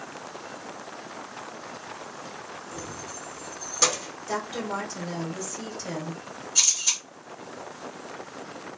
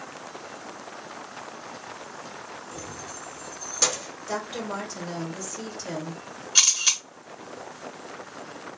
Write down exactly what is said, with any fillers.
Doctor Martineau deceived him.